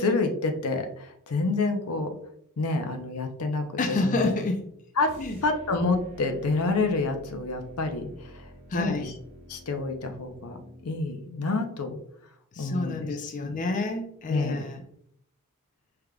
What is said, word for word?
ずるいってて、全然こう、ね、あの、やってなくて、その、パパッと持って出られるやつをやっぱり準備しはい。しておいた方がいいなと思そううんです。なんですよね。えええ。え。